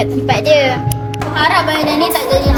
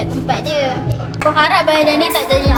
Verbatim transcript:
Tempat dia. Kau harap badan ni tak jadi